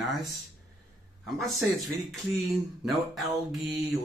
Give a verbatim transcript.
nice. I must say it's very clean, no algae or